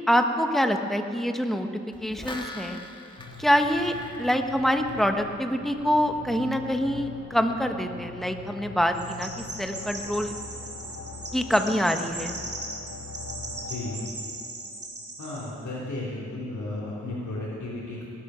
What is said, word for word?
आपको क्या लगता है कि ये जो नोटिफ़िकेशंस हैं, क्या ये लाइक हमारी प्रोडक्टिविटी को कहीं न कहीं कम कर देते हैं? लाइक हमने बात की ना कि सेल्फ कंट्रोल की कमी आ रही है। जी। हाँ, करते हैं बिल्कुल अ, अपनी प्रोडक्टिविटी